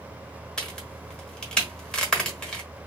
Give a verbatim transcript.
(no speech)